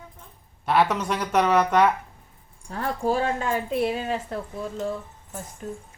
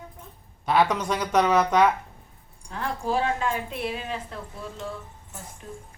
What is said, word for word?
తాతమ్మ సంగతి తర్వాత కూర వండాలంటే ఏమేమి వేస్తావు కూరలో ఫస్ట్?